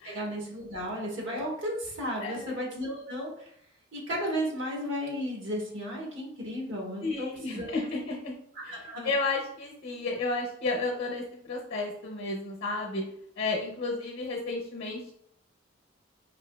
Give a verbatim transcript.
Chegar nesse lugar, olha, você vai alcançar, viu, você vai dizer um "não", e cada vez mais vai dizer assim: "Ai, que incrível, eu não estou Sim. precisando disso". Eu acho que sim, eu acho que eu eu tô nesse processo mesmo, sabe. Eh, inclusive recentemente